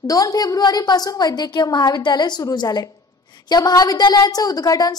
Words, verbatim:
दोन फेब्रुवारी पासून वैद्यकीय महाविद्यालय सुरू झाले। या महाविद्यालयाचे उद्घाटन